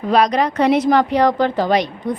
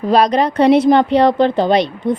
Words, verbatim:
વાગરા ખનીજ માફિયાઓ પર તવાઈ.